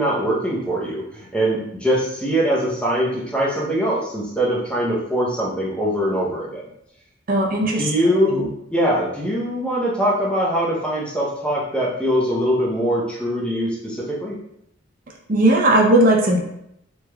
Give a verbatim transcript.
not working for you, and just see it as a sign to try something else instead of trying to force something over and over again. Oh, Do you, interesting. yeah, do you want to talk about how to find self-talk that feels a little bit more true to you specifically? Yeah, I would like some